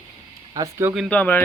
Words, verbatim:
আজকেও কিন্তু আমরা